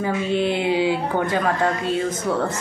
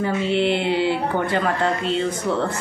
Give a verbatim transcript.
हम ये गौरजा माता की उस